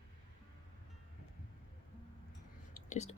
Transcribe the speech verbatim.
Just